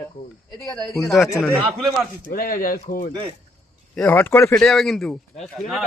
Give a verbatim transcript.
এদিকে যা এদিকে যা খুলে মারছিস ওটা যা খোল এ হট করে ফেটে যাবে কিন্তু